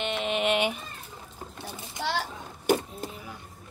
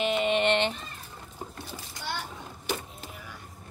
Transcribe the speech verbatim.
Eh. Buka. Inilah.